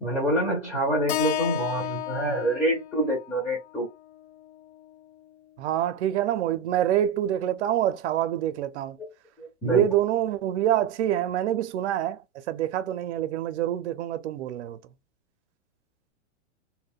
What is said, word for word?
मैंने बोला ना छावा देख लो तुम, और जो है रेड टू देख लो, रेड टू। हाँ ठीक है ना मोहित, मैं रेड टू देख लेता हूँ और छावा भी देख लेता हूँ। ये बिल्कुल। दोनों मूवियाँ अच्छी हैं, मैंने भी सुना है, ऐसा देखा तो नहीं है, लेकिन मैं जरूर देखूंगा, तुम बोल रहे हो तो।